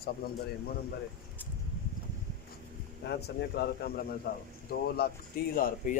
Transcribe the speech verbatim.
सब नंबर है मो नंबर है। सन्या क्लारो कैमरा मैन साहब दो लाख तीस हज़ार रुपया